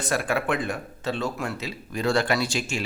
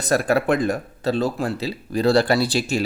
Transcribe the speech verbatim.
सरकार पडलं तर लोक म्हणतील विरोधकांनी जे केलं